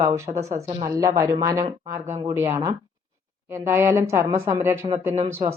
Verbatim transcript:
ഔഷധ സസ്യം നല്ല വരുമാന മാർഗം കൂടിയാണ്. എന്തായാലും ചർമ്മ സംരക്ഷണത്തിനും ശ്വസന